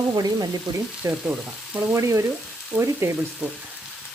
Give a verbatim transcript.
മുളക് പൊടിയും മല്ലിപ്പൊടിയും ചേർത്ത് കൊടുക്കാം. മുളക് പൊടി ഒരു ഒരു ടേബിൾ സ്പൂൺ,